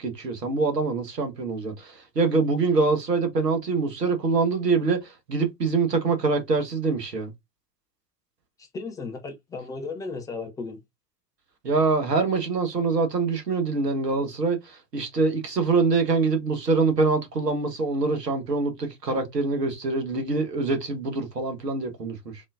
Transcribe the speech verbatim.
geçiyor. Sen bu adama nasıl şampiyon olacaksın? Ya Ga- bugün Galatasaray'da penaltıyı Muslera kullandı diye bile gidip bizim takıma karaktersiz demiş ya. Ciddi misin? Ben bunu görmedim mesela bak bugün. Ya her maçından sonra zaten düşmüyor dilinden Galatasaray. İşte iki sıfır öndeyken gidip Muslera'nın penaltı kullanması onların şampiyonluktaki karakterini gösterir. Ligi özeti budur falan filan diye konuşmuş.